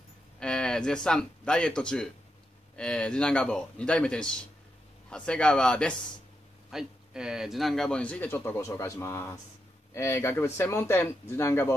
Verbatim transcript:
えー、絶賛ダイエット中、えー、次男画坊に代目店主長谷川です。はい、えー、次男画坊についてちょっとご紹介します。えー、額縁専門店次男画坊